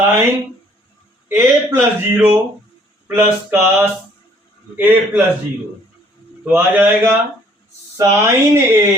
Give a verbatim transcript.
sign ए plus zero plus cos ए plus zero, तो आ जाएगा sign ए